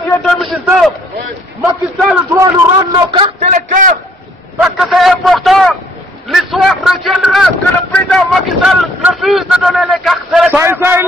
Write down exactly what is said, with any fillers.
deux mille dix-neuf, Macky Sall doit nous rendre nos cartes électeurs parce que c'est important. L'histoire retiendra que le président Macky Sall refuse de donner les cartes électeurs.